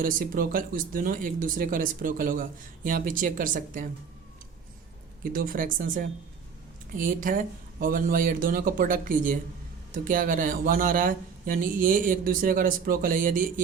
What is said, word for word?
Reciprocal, उस दोनों एक दूसरे का रेसिप्रोकल होगा। यहाँ पे चेक कर सकते हैं कि दो फ्रैक्शंस है, एट है और वन बाई एट, दोनों का प्रोडक्ट कीजिए तो क्या कर रहे हैं, वन आ रहा है, यानी ये एक दूसरे का रेसिप्रोकल है। यदि